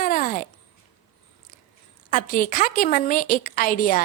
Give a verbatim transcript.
रहा है। अब रेखा के मन में एक आइडिया